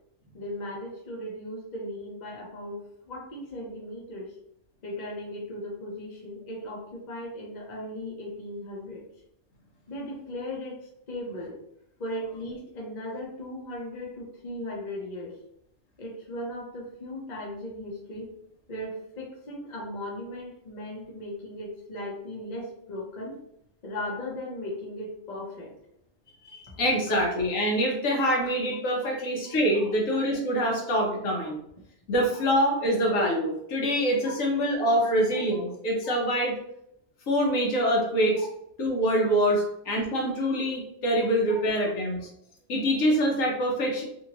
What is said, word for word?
They managed to reduce the need by about forty centimeters, returning it to the position it occupied in the early eighteen hundreds. They declared it stable for at least another two hundred to three hundred years. It's one of the few times in history where fixing a monument meant making it slightly less broken rather than making it perfect. Exactly, and if they had made it perfectly straight, the tourists would have stopped coming. The flaw is the value. Today, it's a symbol of resilience. It survived four major earthquakes, two world wars, and some truly terrible repair attempts. It teaches us that perfection